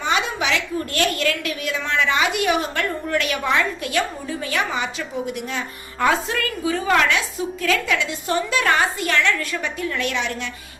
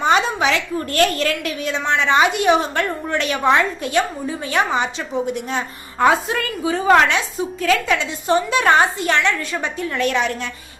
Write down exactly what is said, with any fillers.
மாதம் வரக்கூடிய இரண்டு விதமான ராஜயோகங்கள் உங்களுடைய வாழ்க்கையை முழுமையா மாற்ற போகுதுங்க. அசுரனின் குருவான சுக்கிரன் தனது சொந்த ராசியான ரிஷபத்தில் நுழைகிறாருங்க.